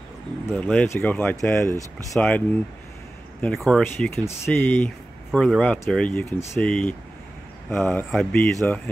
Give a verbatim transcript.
the ledge that goes like that is Poseidon. Then of course you can see further out there, you can see uh, Ibiza